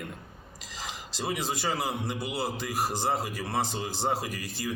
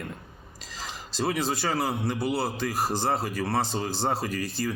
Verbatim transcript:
Сьогодні, звичайно, не було тих заходів, масових заходів, які